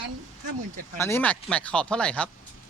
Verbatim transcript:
ห้าหมื่นเจ็ดพันอันนี้แม็กแม็กขอบเท่าไหร่ครับ